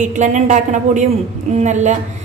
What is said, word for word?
വീട്ടിൽ തന്നെ ഉണ്ടാക്കുന്ന പൊടിയും നല്ല